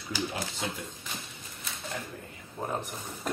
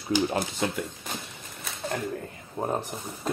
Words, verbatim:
screwed onto something. Anyway, what else have we got?